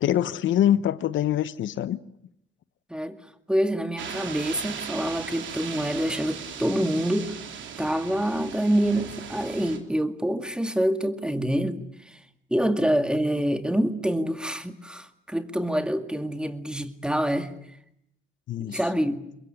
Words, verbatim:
ter o feeling para poder investir, sabe? Sério? Porque assim, na minha cabeça, falava criptomoeda, eu achava que todo mundo tava ganhando dinheiro nessa área aí. Eu, poxa, só eu que tô perdendo. E outra, é, eu não entendo. Criptomoeda é o quê? Um dinheiro digital, é? Isso. Sabe?